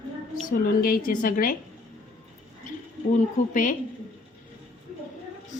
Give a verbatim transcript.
सोलून घ्यायचे सगळे. ऊन खूप आहे.